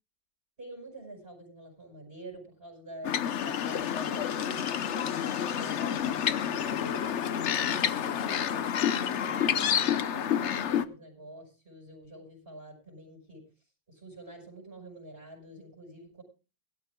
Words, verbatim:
Tenho muitas ressalvas em relação ao Madeiro por causa da... negócios. Eu já ouvi falar também que os funcionários são muito mal remunerados, inclusive